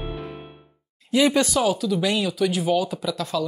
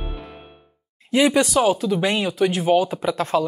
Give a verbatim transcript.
E aí pessoal, tudo bem? Eu tô de volta para estar falando